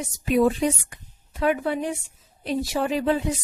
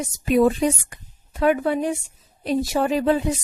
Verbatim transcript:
is pure risk. Third one is insurable risk.